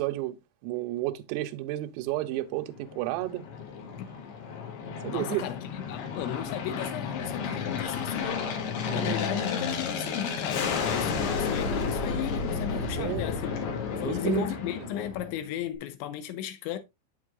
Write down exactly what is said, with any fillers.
episódio, um outro trecho do mesmo episódio ia pra outra temporada. Sabia Nossa, disso? Cara, que legal, mano. Eu não sabia dessa dessa Na verdade, eu não sabia, cara. Isso aí, isso aí, não sabia. Foi um desenvolvimento, né, pra T V, principalmente a mexicana.